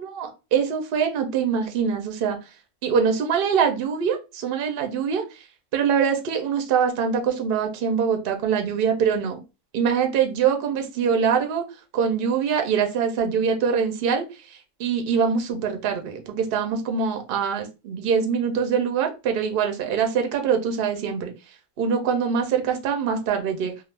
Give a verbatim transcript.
No, eso fue, no te imaginas, o sea, y bueno, súmale la lluvia, súmale la lluvia, pero la verdad es que uno está bastante acostumbrado aquí en Bogotá con la lluvia, pero no. Imagínate yo con vestido largo, con lluvia, y era esa, esa lluvia torrencial, y íbamos súper tarde, porque estábamos como a diez minutos del lugar, pero igual, o sea, era cerca, pero tú sabes siempre, uno cuando más cerca está, más tarde llega.